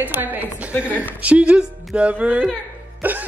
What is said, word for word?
Into my face. Look at her. She just never. Look at her.